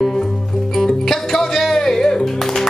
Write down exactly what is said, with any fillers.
Kev Cody!